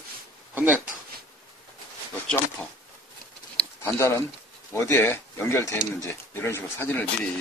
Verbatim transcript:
커넥터, 또 점퍼, 단자는 어디에 연결되어 있는지 이런 식으로 사진을 미리